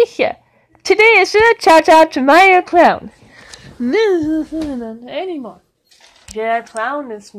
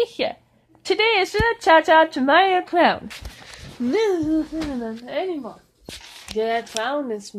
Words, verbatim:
Today is a shout out to my clown. Anymore. The clown is